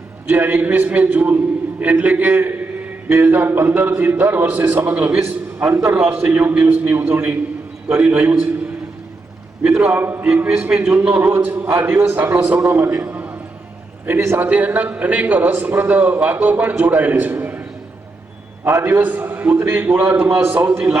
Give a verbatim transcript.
જે એકવીસમી જૂન એટલે કે બે હજાર પંદર થી દર વર્ષે સમગ્ર વિશ્વ આંતરરાષ્ટ્રીય યોગ દિવસની ઉજવણી કરી રહ્યું છે। મિત્રો, આ એકવીસમી જૂનનો રોજ આ દિવસ આપણા સૌના માટે એની સાથે અનેક રસપ્રદ વાતો પણ જોડાયેલી છે। આ દિવસ ઉત્તરી ગોળાર્ધમાં સૌથી